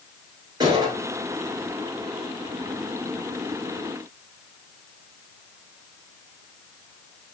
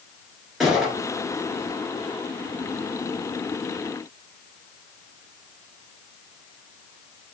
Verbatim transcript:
(no speech)